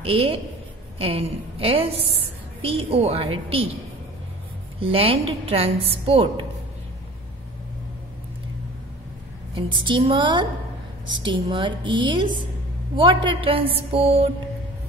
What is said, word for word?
A N S P O R T, land transport. And steamer, steamer is water transport.